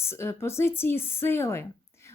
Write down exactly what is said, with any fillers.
з позиції сили.